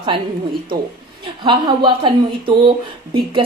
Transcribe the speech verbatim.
Hawakan mo ito. Hahawakan mo ito, bigkas